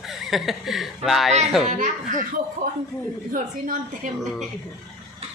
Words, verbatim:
ลายนะทุกคนหลดที่นอนเต็มเลย